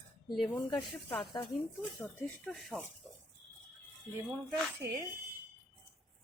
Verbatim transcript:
Lemon গ্রাসের পাতা কিন্তু যথেষ্ট শক্ত। লেমন গ্রাসের